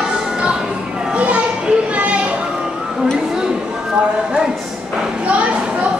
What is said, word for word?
Oh, thanks.